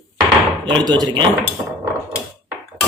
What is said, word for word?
எடுத்து வச்சுருக்கேன்.